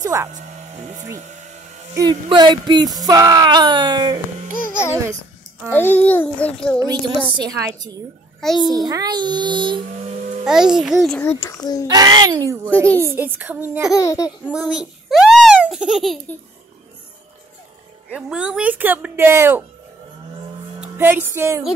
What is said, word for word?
Two out. Number three. It might be far. Anyways, um, Rita wants to say hi to you. Hi. Say hi. Anyways, it's coming out. Movie. The movie's coming out pretty soon.